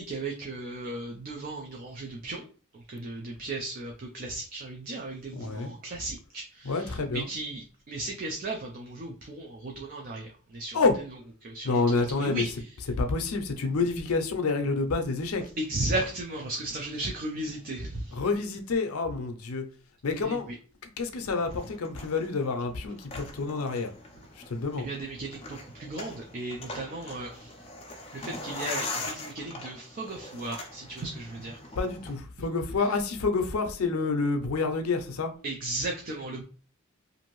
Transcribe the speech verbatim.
avec euh, devant une rangée de pions, donc de, de pièces un peu classiques, j'ai envie de dire, avec des mouvements ouais. classiques. Ouais, très bien. Mais, qui, mais ces pièces-là, dans mon jeu, pourront retourner en arrière. On est sur oh Nintendo, donc sur non, mais attendez, oui. mais c'est pas possible, c'est une modification des règles de base des échecs. Exactement, parce que c'est un jeu d'échecs revisité. Revisité? Oh mon dieu. Mais comment oui, oui. Qu'est-ce que ça va apporter comme plus-value d'avoir un pion qui peut retourner en arrière? Je te le demande. Il y a des mécaniques beaucoup plus grandes, et notamment... Euh, le fait qu'il y ait une petite mécanique de Fog of War, si tu vois ce que je veux dire. Pas du tout. Fog of War, ah si, Fog of War, c'est le, le brouillard de guerre, c'est ça? Exactement, le